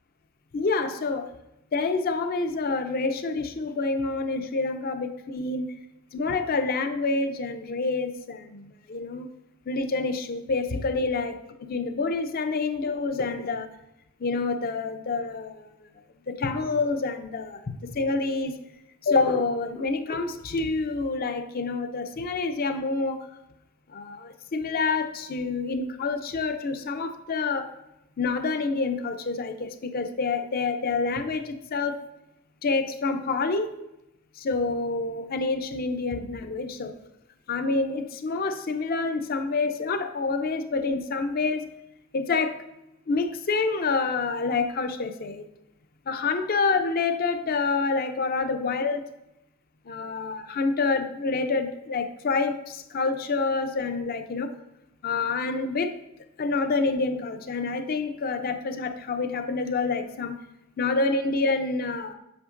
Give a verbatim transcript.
Yeah, so there is always a racial issue going on in Sri Lanka between it's more like a language and race and uh, you know religion issue basically like between the Buddhists and the Hindus and the you know the the the Tamils and the, the Sinhalese. So when it comes to like you know the Sinhalese, they are more uh, similar to in culture to some of the northern Indian cultures, I guess, because their their their language itself takes from Pali, so an ancient Indian language. So I mean, it's more similar in some ways, not always, but in some ways, it's like mixing, uh, like how should I say it, a hunter-related, uh, like or rather wild uh, hunter related like tribes cultures and like you know uh, and with a northern Indian culture, and I think uh, that was how how it happened as well, like some northern Indian uh,